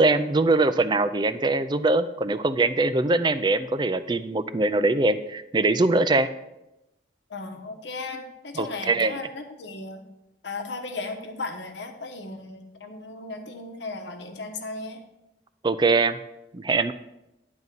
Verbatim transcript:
em giúp đỡ được phần nào thì anh sẽ giúp đỡ, còn nếu không thì anh sẽ hướng dẫn em để em có thể là tìm một người nào đấy thì em người đấy giúp đỡ cho em. Ờ, ok anh. Nói chung là Ok. em cảm ơn rất nhiều. À, thôi bây giờ em cũng bận rồi á, có gì em nhắn tin hay là gọi điện cho anh sau nhé. Ok em, hẹn